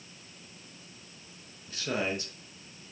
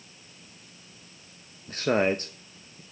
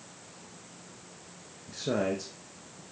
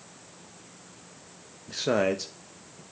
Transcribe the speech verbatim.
Besides,